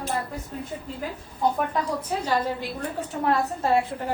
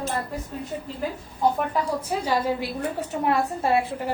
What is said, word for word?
লাগবে স্ক্রিনশট নেবেন। অফারটা হচ্ছে যারা রেগুলার কাস্টমার আছেন তারা একশো টাকা